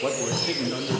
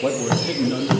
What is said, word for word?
What we're sitting under